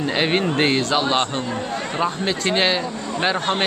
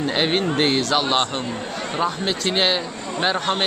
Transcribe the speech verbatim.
Evindeyiz Allah'ım. Rahmetine, merhametine